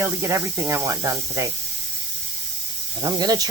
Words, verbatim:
able to get everything I want done today. And I'm going to try.